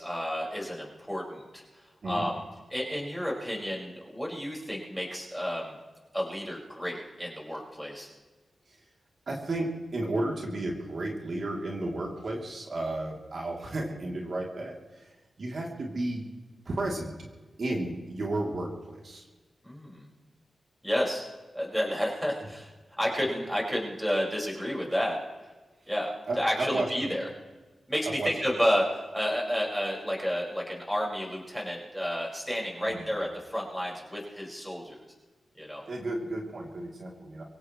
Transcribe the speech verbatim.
uh, isn't important. Mhm. Um, in, in your opinion, what do you think makes um, a leader great in the workplace? I think in order to be a great leader in the workplace, uh, I'll end it right there. You have to be present in your workplace. Mm. Yes, uh, that, I couldn't I couldn't uh, disagree with that. Yeah, to I, I've actually watched. be there makes I've me think watched. of uh, a, a, a, like a like an army lieutenant uh, standing right there at the front lines with his soldiers. You know. Yeah, good, good point, good example. Yeah.